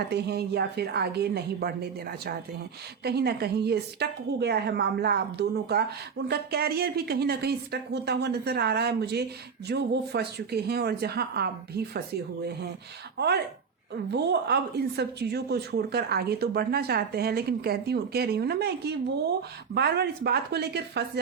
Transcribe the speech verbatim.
चाहते हैं या फिर आगे नहीं बढ़ने देना चाहते हैं। कहीं ना कहीं ये स्टक हो गया है मामला आप दोनों का। उनका कैरियर भी कहीं ना कहीं स्टक होता हुआ नज़र आ रहा है मुझे, जो वो फंस चुके हैं और जहां आप भी फंसे हुए हैं। और वो अब इन सब चीज़ों को छोड़कर आगे तो बढ़ना चाहते हैं, लेकिन कहती हूँ कह रही हूँ ना मैं कि वो बार बार इस बात को लेकर फंस